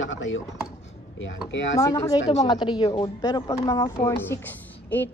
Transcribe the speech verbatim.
nakatayo. Yan. Kaya mga si nakagaito mga three year old. Pero pag mga four, six, eight